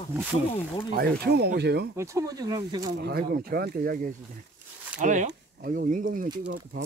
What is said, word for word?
처음 모르니까. 아유, 처음 오세요? 어, 처음 오지, 그럼 제가. 아이고, 저한테 이야기해 주지. 알아요? 아, 요 인공위성 찍어갖고 봐.